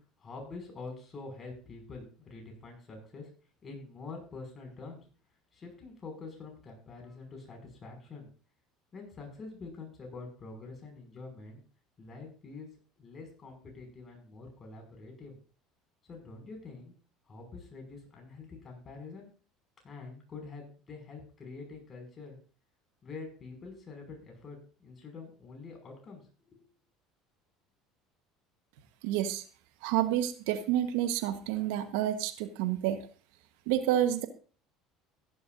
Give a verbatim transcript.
Hobbies also help people redefine success in more personal terms, shifting focus from comparison to satisfaction. When success becomes about progress and enjoyment, life feels less competitive and more collaborative. So, don't you think hobbies reduce unhealthy comparison and could help they help create a culture where people celebrate effort instead of only outcomes? Yes, hobbies definitely soften the urge to compare because the